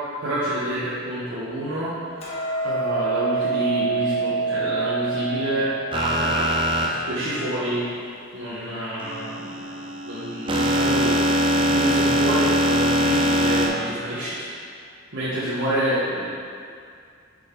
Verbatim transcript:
Però c'è da dire che appunto uno, uhm, la ulti di invisible cioè della nave invisibile, ehm, se tu esci fuori non non quindi se muori non ti ferisce. Mentre se muore